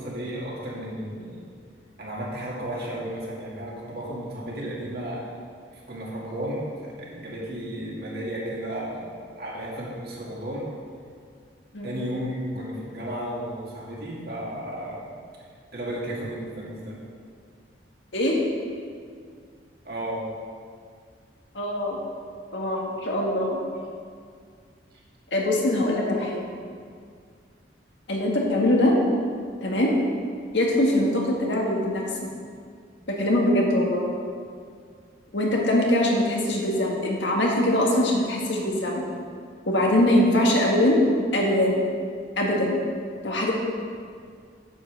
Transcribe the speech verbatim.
دي اكتر من انا عملت حركه وحشه قوي مثلا. يعني انا كنت باخد من صاحبتي القديمه، كنا في رمضان، جابت لي ميداليه كده عليها في نص رمضان. تاني مم. يوم كنا في الجامعه وصاحبتي، ف قلت لها بالك ياخد مني الفانوس ده. ايه؟ اه. اه. اه، ان شاء الله. آه، بص انا هقول لك على حاجه. اللي انت بتعمله ده تمام يدخل في نطاق التلاعب بالنفس. بكلمك بجد والله. وانت بتعمل كده عشان ما تحسش بالذنب، انت عملت كده اصلا عشان ما تحسش بالذنب. وبعدين ما ينفعش ابدا ابدا ابدا لو حد